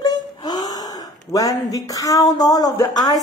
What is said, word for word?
When we count all of the eyes